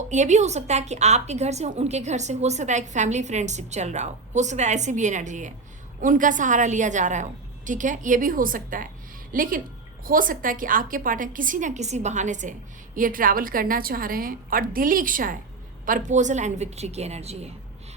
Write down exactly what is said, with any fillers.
ये भी हो सकता है कि आपके घर से उनके घर से हो सकता है एक फैमिली फ्रेंडशिप चल रहा हो हो सकता है ऐसी भी एनर्जी है, उनका सहारा लिया जा रहा हो, ठीक है, ये भी हो सकता है। लेकिन हो सकता है कि आपके पार्टनर किसी ना किसी बहाने से ये ट्रैवल करना चाह रहे हैं और दिली इच्छा है प्रपोजल एंड विक्ट्री की एनर्जी है।